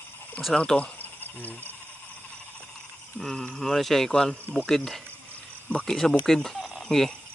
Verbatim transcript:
Masarap to. Mm. Mm, muna siya ikuan bukid. Baki sa bukid. Okay.